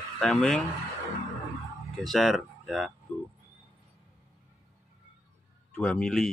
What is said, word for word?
timing geser ya tuh dua mili.